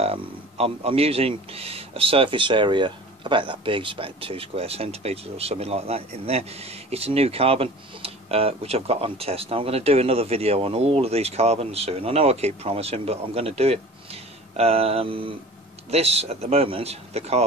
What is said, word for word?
Um, I'm, I'm using a surface area about that big, it's about two square centimetres or something like that in there. It's a new carbon uh, which I've got on test. Now I'm going to do another video on all of these carbons soon. I know I keep promising, but I'm going to do it. Um, this at the moment, the carbon